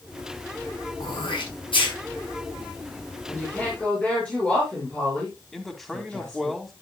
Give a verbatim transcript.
And you can't go there too often, Polly. In the train of wealth,